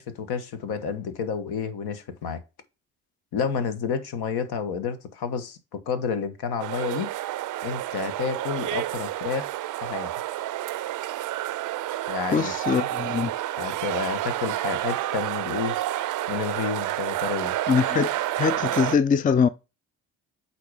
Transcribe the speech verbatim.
كشفت وكشفت وبقت قد كده وإيه ونشفت معاك. لو ما نزّلتش مَيّتها وقدرت تحافظ بقدر الإمكان على المَيّة دي، أنت هتاكل أطرى فراخ في حياتك. يعني بُص يعني هت هتاكل ح حتّة من الإيه، من البيض كده طرية. دي حت حتّة الزيت دي صدمة.